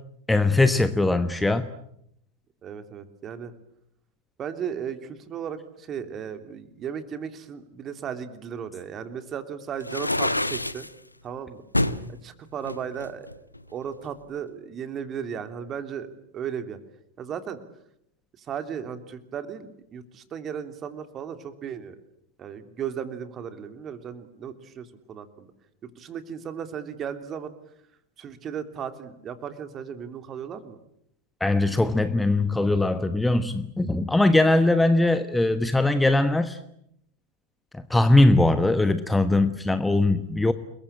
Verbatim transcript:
enfes yapıyorlarmış ya. Evet, evet. Yani bence e, kültür olarak şey e, yemek yemek için bile sadece gidilir oraya. Yani mesela atıyorum sadece canım tatlı çekti. Tamam mı? Ya çıkıp arabayla orada tatlı yenilebilir yani. Hani bence öyle bir yer. Ya zaten sadece hani Türkler değil, yurt dışından gelen insanlar falan da çok beğeniyor. Yani gözlemlediğim kadarıyla bilmiyorum. Sen ne düşünüyorsun bu konu hakkında? Yurt dışındaki insanlar sence geldiği zaman Türkiye'de tatil yaparken sence memnun kalıyorlar mı? Bence çok net memnun kalıyorlardır biliyor musun? Ama genelde bence e, dışarıdan gelenler, yani tahmin bu arada öyle bir tanıdığım falan olm yok.